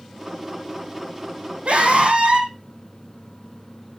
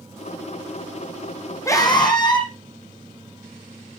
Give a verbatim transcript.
(no speech)